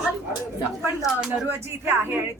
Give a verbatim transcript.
पण नरूआजी इथे आहे आणि